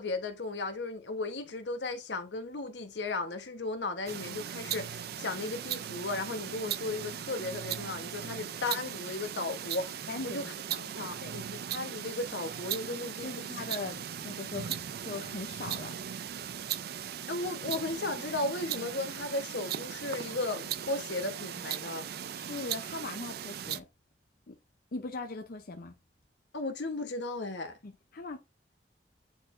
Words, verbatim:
别的重要，就是我一直都在想跟陆地接壤的，甚至我脑袋里面就开始想那个地图了。然后你跟我说一个特别特别重要，你说它是单独的一个岛国，我就啊，它是一个岛国，那个陆地它的那个就就很少了。哎，我我很想知道为什么说它的首都是一个拖鞋的品牌呢？是哈瓦那拖鞋。你你不知道这个拖鞋吗？啊，我真不知道哎。哈瓦。